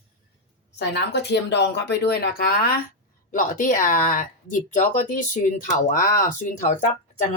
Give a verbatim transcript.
ใส่น้ำกระเทียมดองเข้าไปด้วยนะคะหล่อที่อ่าหยิบจ้อก็ที่ซืนเถาอ่ะซืนเถาจับจัง